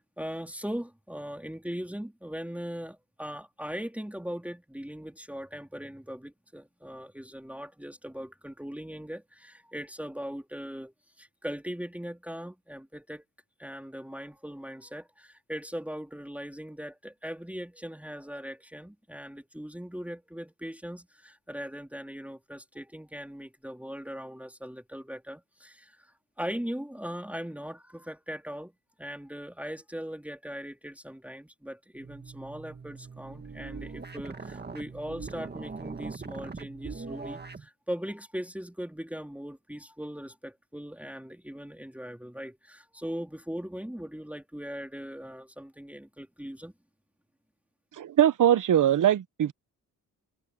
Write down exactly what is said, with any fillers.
Uh, so, uh, inclusion, when uh, uh, I think about it, dealing with short temper in public uh, is not just about controlling anger, it's about uh, cultivating a calm, empathetic, and a mindful mindset. It's about realizing that every action has a reaction, and choosing to react with patience rather than, you know, frustrating can make the world around us a little better. I knew uh, I'm not perfect at all, and uh, I still get irritated sometimes, but even small efforts count. And if uh, we all start making these small changes slowly, public spaces could become more peaceful, respectful, and even enjoyable, right? So, before going, would you like to add uh, uh, something in conclusion? Yeah, for sure. Like